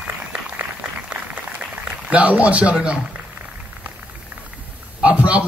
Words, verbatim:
Now I want y'all to know, I probably